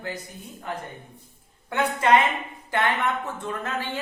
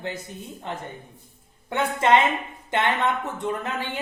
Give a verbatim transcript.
वैसी ही आ जाएगी। Plus time, time आपको जोड़ना नहीं है,